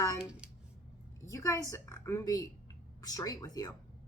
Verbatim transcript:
Um, you guys, I'm gonna be straight with you.